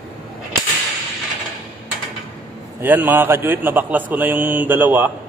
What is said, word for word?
Ayan mga ka-juip, nabaklas ko na yung dalawa.